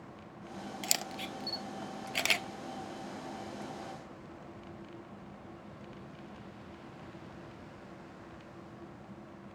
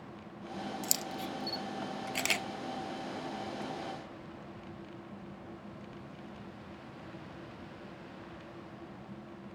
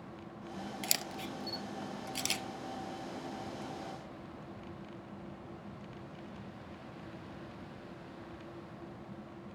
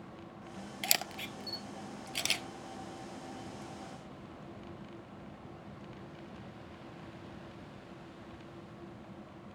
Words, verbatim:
(no speech)